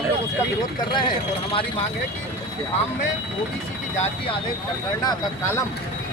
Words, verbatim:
लोग उसका विरोध कर रहे हैं और हमारी मांग है कि आम में ओबीसी की जाति आदेश जनगणना का कालम